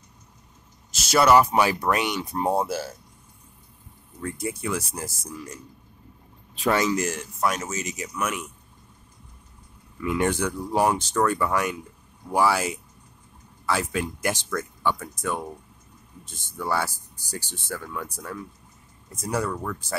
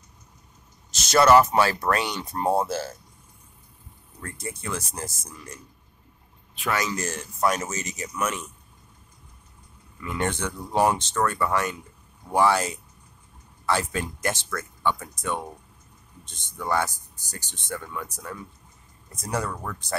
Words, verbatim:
shut off my brain from all the ridiculousness and, and trying to find a way to get money. I mean, there's a long story behind why I've been desperate up until just the last six or seven months, and I'm, it's another word besides